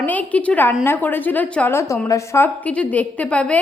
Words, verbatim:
অনেক কিছু রান্না করেছিল, চলো তোমরা সব কিছু দেখতে পাবে।